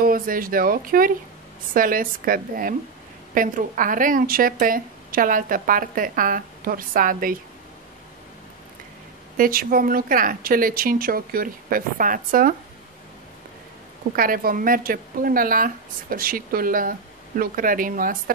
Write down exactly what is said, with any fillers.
douăzeci de ochiuri, să le scădem pentru a reîncepe cealaltă parte a torsadei. Deci vom lucra cele cinci ochiuri pe față, cu care vom merge până la sfârșitul lucrării noastre.